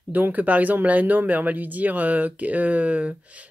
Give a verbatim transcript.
Donc, par exemple, un homme, ben, on va lui dire euh, euh,